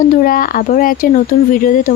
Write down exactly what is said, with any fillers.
বন্ধুরা আবারও একটা নতুন ভিডিওতে